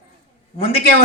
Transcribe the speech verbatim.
ముందుకే